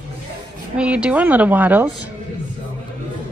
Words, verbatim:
What are you doing, little Waddles?